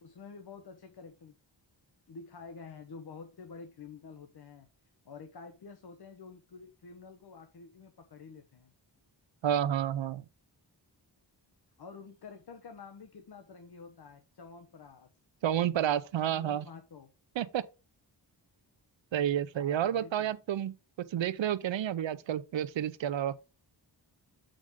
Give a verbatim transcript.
उसमें भी बहुत अच्छे कैरेक्टर दिखाए गए हैं, जो बहुत से बड़े क्रिमिनल होते हैं और एक आई पी एस होते हैं जो उन क्रिमिनल को आखिरी में पकड़ ही लेते हैं। हाँ हाँ हाँ। और उन कैरेक्टर का नाम भी कितना अतरंगी होता है, च्यवनप्राश। च्यवनप्राश, हाँ हाँ। तो सही है सही है। और बताओ यार, तुम कुछ देख रहे हो कि नहीं अभी आजकल वेब सीरीज के अलावा?